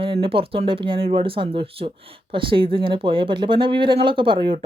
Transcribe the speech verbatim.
എന്നെ പുറത്തുകൊണ്ടുപോയപ്പോൾ ഞാൻ ഒരുപാട് സന്തോഷിച്ചു. പക്ഷേ ഇതിങ്ങനെ പോയാൽ പറ്റില്ല. പിന്നെ വിവരങ്ങളൊക്കെ പറയൂ കേട്ടോ.